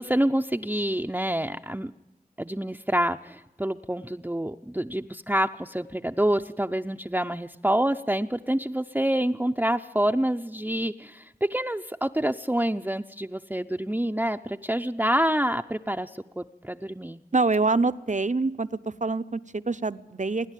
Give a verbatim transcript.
você não conseguir, né, a administrar pelo ponto do do de buscar com o seu empregador, se talvez não tiver uma resposta, é importante você encontrar formas de pequenas alterações antes de você dormir, né, para te ajudar a preparar seu corpo para dormir. Não, eu anotei, enquanto eu tô falando contigo, eu já dei aqui